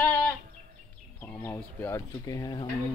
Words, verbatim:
Farm house पे आ चुके हैं हम।